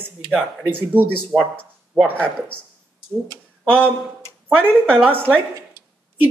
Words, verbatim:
to be done. And if you do this, what, what happens? Um, finally, my last slide.